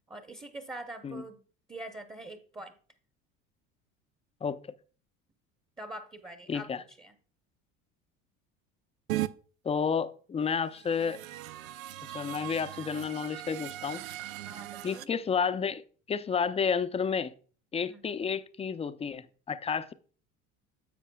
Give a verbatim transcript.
और इसी के साथ आपको हम्म। दिया जाता है एक पॉइंट। ओके। तब आपकी बारी, ठीक आप है। पूछिए। तो मैं आपसे, अच्छा मैं भी आपसे जनरल नॉलेज का ही पूछता हूँ हाँ कि बिल्कुल। किस वाद्य किस वाद्य यंत्र में हम्म, अठासी कीज होती है, अठासी।